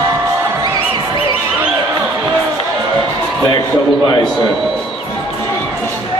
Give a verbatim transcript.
Back double bicep.